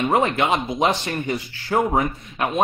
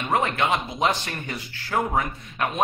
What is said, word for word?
and really God blessing his children. At one